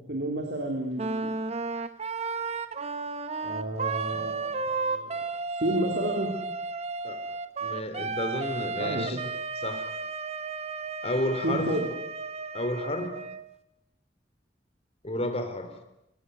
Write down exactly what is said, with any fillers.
Penuh masalah ini. سين مثلا انت اظن ماشي صح. اول حرف اول حرف ورابع حرف